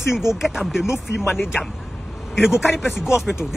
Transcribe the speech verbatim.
person go get am, they no fee manage am. They go carry person go hospital.